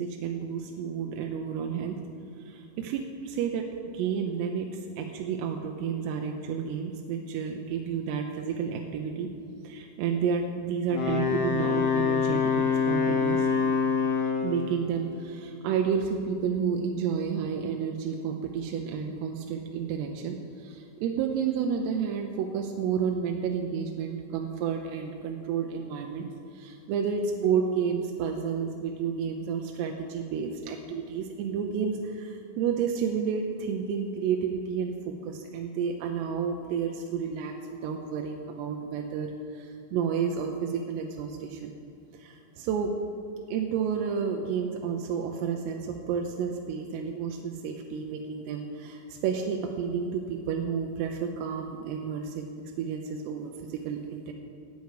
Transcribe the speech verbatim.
which can boost mood and overall health. If we say that game, then it's actually outdoor games are actual games which uh, give you that physical activity, and they are these are tend to be loud, energetic, and spontaneous, making them ideal for people who enjoy high energy competition and constant interaction. Indoor games, on the other hand, focus more on mental engagement, comfort, and controlled environments. Whether it's board games, puzzles, video games, or strategy-based activities, indoor games, you know, they stimulate thinking, creativity, and focus, and they allow players to relax without worrying about weather, noise, or physical exhaustion. So, indoor uh, games also offer a sense of personal space and emotional safety, making them especially appealing to people who prefer calm, immersive experiences over physical intensity.